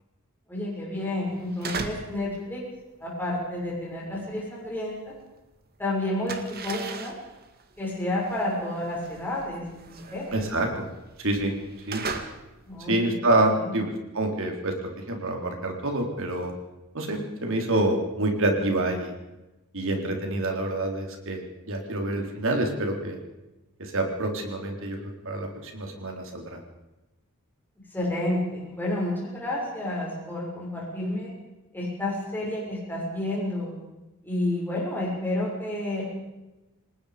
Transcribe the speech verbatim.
Oye, qué bien. Entonces, Netflix, aparte de tener las series sangrientas, también modificó una que sea para todas las edades, mujer. Exacto. Sí, sí, sí. Sí, Oye, qué está digo, bien. supongo que fue estrategia para abarcar todo, pero no sé, se me hizo muy creativa y y entretenida. La verdad es que ya quiero ver el final, espero que que sea próximamente, yo creo que para la próxima semana saldrá. Excelente. Bueno, muchas gracias por compartirme esta serie que estás viendo. Y bueno, espero que